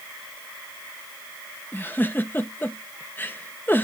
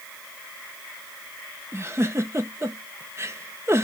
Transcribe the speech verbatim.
(no speech)